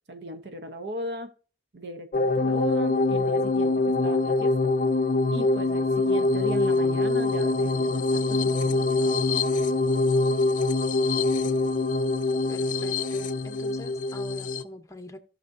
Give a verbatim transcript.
O sea, el día anterior a la boda, el día directamente a la boda y el día siguiente que es la, la fiesta. Y pues el siguiente día en la mañana ya deberíamos estar construyendo. Perfecto. Entonces, ahora como para ir